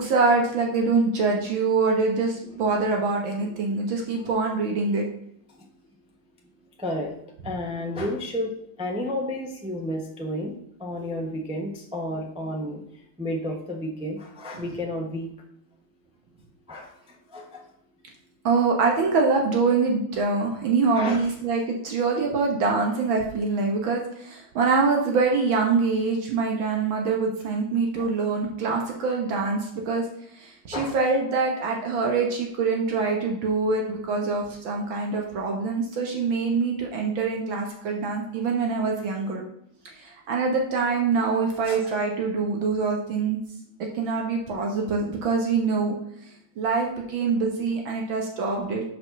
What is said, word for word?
So it's like they don't judge you or they just bother about anything. You just keep on reading it. Correct. And you should, any hobbies you miss doing on your weekends or on mid of the weekend, weekend or week? Oh, I think I love doing it. Uh, any hobbies? Like it's really about dancing. I feel like because when I was a very young age, my grandmother would send me to learn classical dance because she felt that at her age she couldn't try to do it because of some kind of problems. So she made me to enter in classical dance even when I was younger. And at the time now, if I try to do those all things, it cannot be possible because we know life became busy and it has stopped it.